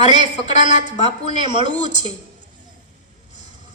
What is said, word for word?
મારે ફકડાનાથ બાપુને મળવું છે.